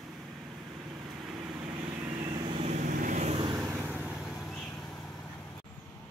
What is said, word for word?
(no speech)